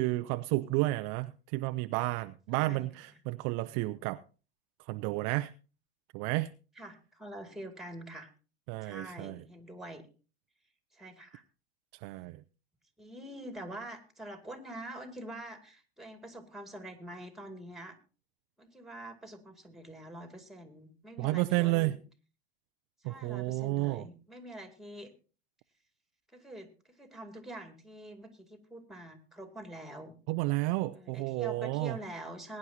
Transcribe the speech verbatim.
ความสุขด้วยอะนะที่ว่ามีบ้านบ้านมันมันคนละฟิลกับคอนโดนะถูกไหมค่ะคนละฟีลกันค่ะใช่ใช่ใช่เห็นด้วยใช่ค่ะใช่ที่แต่ว่าสำหรับอ้นนะอ้นคิดว่าตัวเองประสบความสำเร็จไหมตอนเนี้ยอ้นคิดว่าประสบความสำเร็จแล้วร้อยเปอร์เซ็นต์ไม่มีร้อยอะไรที่อ้นเปอร์เซ็นต์เลยโอ้ใช่โหร้อยเปอร์เซ็นต์เลยไม่มีอะไรที่ก็คือก็คือทำทุกอย่างที่เมื่อกี้ที่พูดมาครบหมดแล้วครบหมดแล้วเออโอ้โหได้เที่ยวก็เที่ยวแล้วใช่